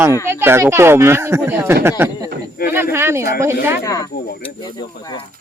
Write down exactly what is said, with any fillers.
แต่ก็โป้มนะน้ำหานี่นะบ่เห็นจ้า